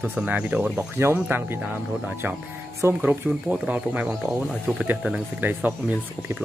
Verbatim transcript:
ទស្សនាវីដេអូរបស់ខ្ញុំតាំងពីដើមរហូតដល់ចប់សូមគោរពជូនពរទៅដល់ពុកម៉ែបងប្អូនឲ្យជួបប្រទះទៅនឹងសេចក្តីសុខមានសុខភាព